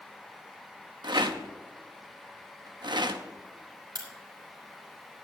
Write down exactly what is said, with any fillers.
(no speech)